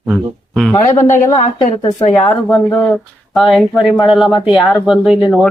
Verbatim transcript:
ಮಳೆ ಬಂದಾಗೆಲ್ಲ ಆಗ್ತಾ ಇರುತ್ತೆ ಸರ್. ಯಾರು ಬಂದು ಎಂಕ್ವೈರಿ ಮಾಡಲ್ಲ, ಮತ್ತೆ ಯಾರು ಬಂದು ಇಲ್ಲಿ ನೋಡಿ